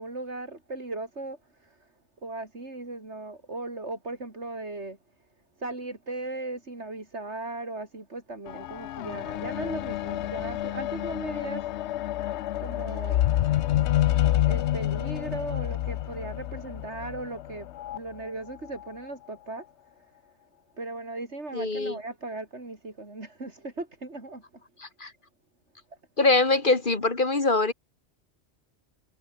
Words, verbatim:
un lugar peligroso o así, dices no, o, o por ejemplo de salirte sin avisar o así, pues también como que ya no es lo mismo, ya, antes no veías como el peligro o lo que podía representar o lo que lo nerviosos que se ponen los papás, pero bueno, dice mi mamá sí. que lo voy a pagar con mis hijos, entonces espero que no. Créeme que sí, porque mi sobrino